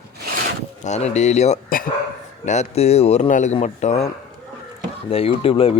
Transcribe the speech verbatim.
நானும் டெய்லியும் நேற்று ஒரு நாளுக்கு மட்டும் இந்த யூடியூப்பில்